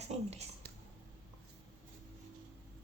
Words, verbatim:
Inggris.